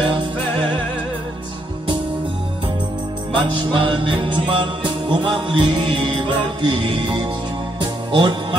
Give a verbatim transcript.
erfährt. Manchmal nimmt man, wo man lieber geht, und